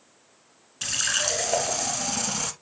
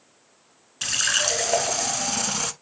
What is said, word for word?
(no speech)